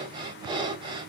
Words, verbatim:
(no speech)